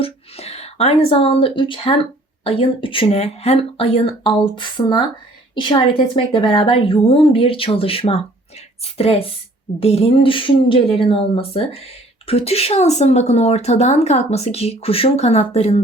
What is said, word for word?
Aynı zamanda üç hem ayın üçüne hem ayın altısına işaret etmekle beraber yoğun bir çalışma, stres, derin düşüncelerin olması, kötü şansın bakın ortadan kalkması ki kuşun kanatlarında